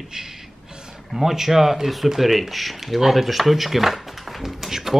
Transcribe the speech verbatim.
Моча и супер рич. И вот эти штучки. Чпок.